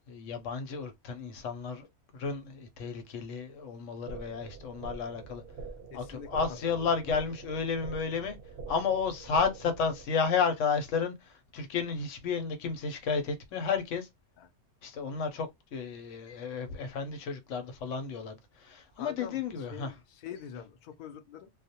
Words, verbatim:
e, yabancı ırktan insanların e, tehlikeli olmaları veya işte onlarla alakalı, atıyorum Kesinlikle Asyalılar katılıyorum. gelmiş öyle mi böyle mi, ama o saat satan siyahi arkadaşların Türkiye'nin hiçbir yerinde kimse şikayet etmiyor. Herkes işte onlar çok e, e- efendi çocuklardı falan diyorlardı. Ama Hakan dediğim gibi, ha, şey, şey diyeceğim. Çok özür dilerim.